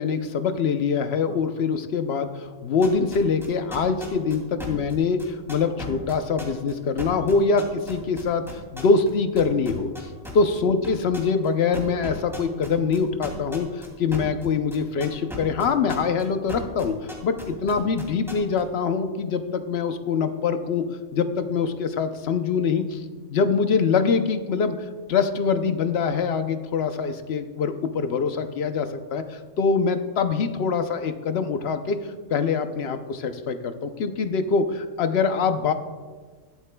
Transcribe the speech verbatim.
मैंने एक सबक ले लिया है और फिर उसके बाद वो दिन से लेके आज के दिन तक मैंने मतलब छोटा सा बिजनेस करना हो या किसी के साथ दोस्ती करनी हो तो सोचे समझे बगैर मैं ऐसा कोई कदम नहीं उठाता हूँ कि मैं कोई मुझे फ्रेंडशिप करे। हाँ, मैं हाय हेलो तो रखता हूँ बट इतना भी डीप नहीं जाता हूँ कि जब तक मैं उसको न परखूँ, जब तक मैं उसके साथ समझूँ नहीं, जब मुझे लगे कि मतलब ट्रस्टवर्दी बंदा है, आगे थोड़ा सा इसके ऊपर भरोसा किया जा सकता है, तो मैं तभी थोड़ा सा एक कदम उठा के पहले अपने आप को सेटिस्फाई करता हूँ। क्योंकि देखो, अगर आप